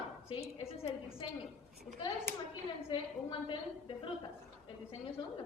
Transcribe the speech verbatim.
¿sí? Ese es el diseño. Ustedes imagínense un mantel de frutas. El diseño son las